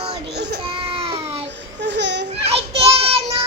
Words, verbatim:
Sorry, sir.